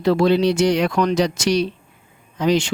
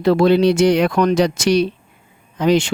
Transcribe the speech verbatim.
তো বলিনি যে এখন যাচ্ছি আমি।